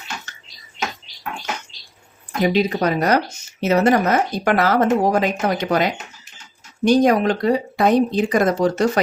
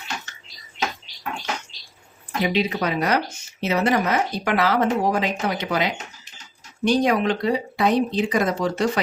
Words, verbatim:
எப்படி இருக்குது பாருங்கள். இதை வந்து நம்ம இப்போ நான் வந்து ஓவர் நைட் தான் வைக்க போகிறேன். நீங்கள் உங்களுக்கு டைம் இருக்கிறத பொறுத்து